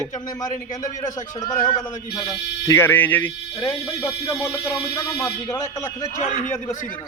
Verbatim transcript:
ਚੰਨੇ ਮਾਰੇ ਨਹੀਂ ਕਹਿੰਦੇ ਵੀ ਇਹਦਾ ਸੈਕਸ਼ਨ ਭਰਿਆ ਉਹ ਗੱਲਾਂ ਦਾ ਕੀ ਫਾਇਦਾ। ਠੀਕ ਹੈ ਰੇਂਜ ਇਹਦੀ ਰੇਂਜ ਬਈ ਬੱਸੀ ਦਾ ਮੁੱਲ ਕਰਾਉਂ ਜਿਹੜਾ ਕੋਈ ਮਰਜ਼ੀ ਕਰਾ ਲੈ ਇੱਕ ਲੱਖ ਤੇ ਚਾਲੀ ਹਜ਼ਾਰ ਦੀ ਬੱਸੀ ਦੇਣਾ।